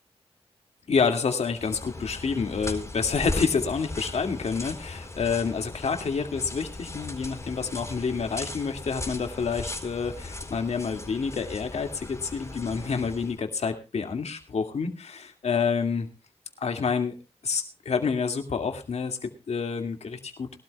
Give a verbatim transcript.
Ja, das hast du eigentlich ganz gut beschrieben. Äh, besser hätte ich's jetzt auch nicht beschreiben können, ne? Ähm, also klar, Karriere ist wichtig, ne? Je nachdem, was man auch im Leben erreichen möchte, hat man da vielleicht, äh, mal mehr, mal weniger ehrgeizige Ziele, die mal mehr, mal weniger Zeit beanspruchen. Ähm, aber ich meine, es hört man ja super oft, ne? Es gibt, ähm, richtig gut